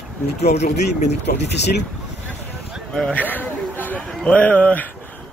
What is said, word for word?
Une victoire aujourd'hui, mais une victoire difficile. Ouais, ouais. ouais euh...